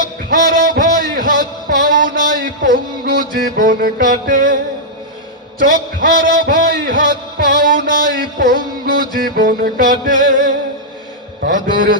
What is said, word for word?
হারা ভাই হাত পাও নাই পঙ্গু জীবন কাটে, চোখ হারা ভাই হাত পাও নাই পঙ্গু জীবন কাটে, তাদের